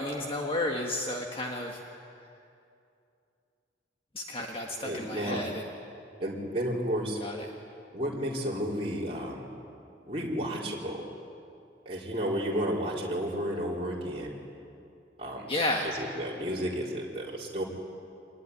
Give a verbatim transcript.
means no worries, so it kind of just kind of got stuck in my Yeah. head. And then, of course, Got it. what makes a movie um, rewatchable? As you know, where you want to watch it over and over again. Um, Yeah. is it the music? Is it the story?